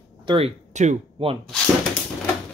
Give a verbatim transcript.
Three, two, one.